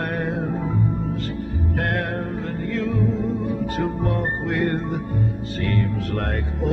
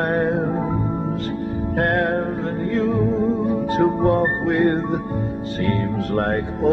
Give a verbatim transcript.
Having you to walk with seems like